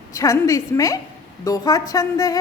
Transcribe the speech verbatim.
छंद इसमें दोहा छंद है।